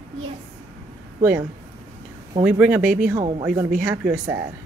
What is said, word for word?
Yes. William, when we bring a baby home, are you going to be happy or sad?